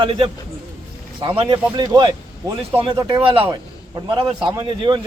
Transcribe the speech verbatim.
લીધે સામાન્ય પબ્લિક હોય, પોલીસ તો અમે તો ટેવાયેલા હોય, પણ બરાબર સામાન્ય જીવન